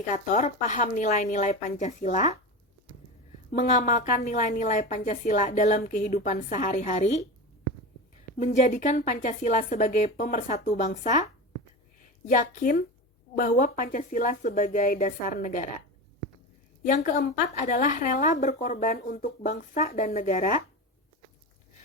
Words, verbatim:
indikator paham nilai-nilai Pancasila, mengamalkan nilai-nilai Pancasila dalam kehidupan sehari-hari, menjadikan Pancasila sebagai pemersatu bangsa, yakin bahwa Pancasila sebagai dasar negara. Yang keempat adalah rela berkorban untuk bangsa dan negara,